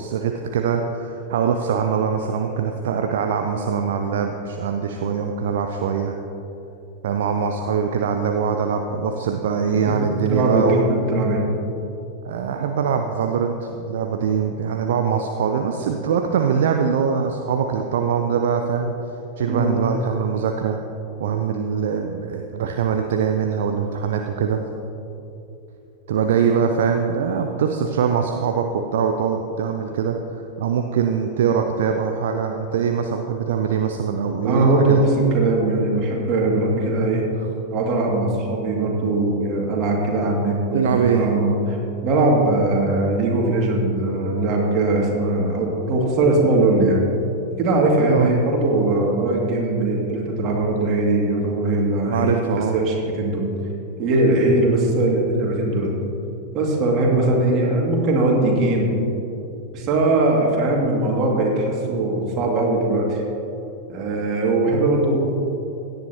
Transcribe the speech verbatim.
غير كده حاول افصل عن الموضوع، مثلا ممكن افتح ارجع العب مثلا على اللاب، مش عندي شويه ممكن العب شويه فاهم، اقعد مع اصحابي كده على اللاب واقعد العب وافصل بقى ايه عن الدنيا بتلعب ايه؟ بقى. طب بتلعب ايه؟ احب العب فالورنت، اللعبه دي يعني بقعد مع اصحابي، بس بتبقى اكتر من اللعب اللي هو صحابك اللي بتقعد معاهم ده بقى فاهم، تشيل بقى دماغك هم المذاكره وهم ال- الرخامه اللي انت جاي منها والامتحانات وكده، تبقى جاي بقى فاهم آه، بتفصل شويه مع صحابك وبتاع وتقعد تعمل كده، او ممكن تقرا كتاب او حاجه. انت ايه مثلا بتحب تعمل ايه مثلا او انا ايه برضه نفس الحاجات؟ الكلام، يعني بحب بحب كده ايه، اقعد العب مع اصحابي برضه، العب كده على النت تلعب ايه؟ بلعب بلعب ليج اوف ليجند، لعبه كده اسمها او أو اختصار اسمها لول يعني، كده عارفها يعني، هي اه برضه اونلاين جيم اللي انت بتلعبها برضه، هي دي يعتبر هي ال- هي عارفها اه. الاساسيه الشركتين دول، هي هي اللي بس اللعبتين دول. بس فبحب مثلا ايه، ممكن اودي جيم، بس أنا فاهم الموضوع بقيت حاسه صعب قوي دلوقتي. أه وبحب برضه